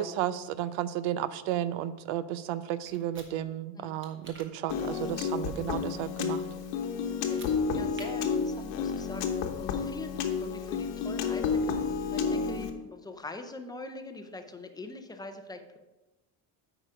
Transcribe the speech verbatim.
hast, dann kannst du den abstellen und äh, bist dann flexibel mit dem, äh, mit dem Truck. Also das haben wir genau deshalb gemacht. Ja, sehr interessant, muss ich sagen. Und vielen Dank wirklich für die tollen Einblicke. Ich denke, so Reiseneulinge, die vielleicht so eine ähnliche Reise vielleicht